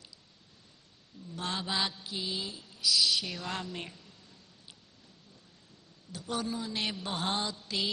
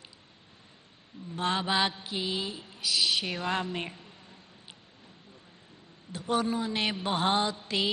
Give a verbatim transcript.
बाबा की सेवा में दोनों ने बहुत ही